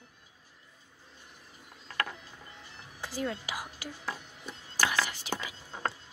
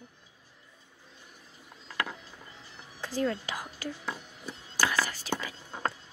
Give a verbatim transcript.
Because you're a doctor?